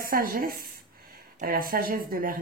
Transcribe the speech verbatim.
sagesse, la sagesse de l'air